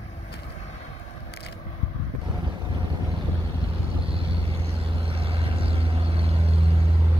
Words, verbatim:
(no speech)